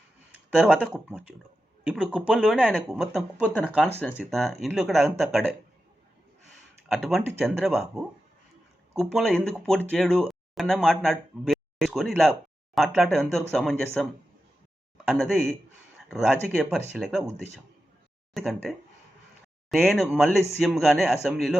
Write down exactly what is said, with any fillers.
తర్వాత కుప్పం వచ్చిండు. ఇప్పుడు కుప్పంలోనే ఆయనకు మొత్తం కుప్పం తన కాన్స్టిట్యున్సీ, తన ఇంట్లో కూడా అంతా అక్కడే. అటువంటి చంద్రబాబు కుప్పంలో ఎందుకు పోటీ చేయడు అన్న మాట వేసుకొని ఇలా మాట్లాడటం ఎంతవరకు సమంజసం అన్నది రాజకీయ పరిశీలకుల ఉద్దేశం. ఎందుకంటే నేను మళ్ళీ సీఎంగానే అసెంబ్లీలో